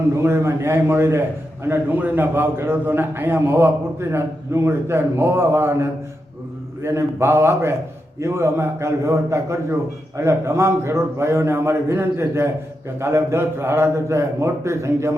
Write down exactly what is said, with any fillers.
ડુંગળીમાં ન્યાય મળી રહે અને ડુંગળીના ભાવ ખેડૂતોને અહીંયા મહુવા પૂરતીના ડુંગળી ત્યાં મહુવાવાળાને એને ભાવ આપે એવું અમે કાલે વ્યવસ્થા કરશું. એટલે તમામ ખેડૂત ભાઈઓને અમારી વિનંતી છે કે કાલે દસ સાડા દસે મોટી સંખ્યામાં